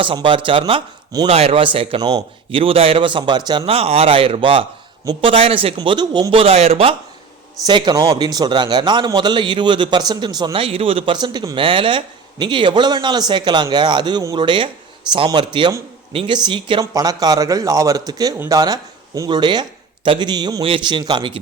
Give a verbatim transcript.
சம்பாதிச்சாருன்னா மூணாயிரம் ரூபாய் சேர்க்கணும். இருபதாயிரம் ரூபாய் சம்பாதிச்சாருன்னா ஆறாயிரம் ரூபாய், முப்பதாயிரம் சேர்க்கும்போது ஒம்பதாயிரம் ரூபாய் சேர்க்கணும் அப்படின்னு சொல்கிறாங்க. நான் முதல்ல இருபது பர்சன்ட்னு சொன்னேன். இருபது பர்சன்ட்டுக்கு மேலே நீங்கள் எவ்வளோ வேணாலும் சேர்க்கலாங்க. அது உங்களுடைய சாமர்த்தியம். நீங்கள் சீக்கிரம் பணக்காரர்கள் ஆவறதுக்கு உண்டான உங்களுடைய தகுதியும் முயற்சியும் காமிக்குது.